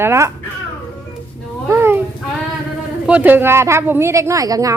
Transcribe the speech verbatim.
แล้วเนาะพูดถึงอ่ะถ้าผมมีเด็กน้อยก็เหงา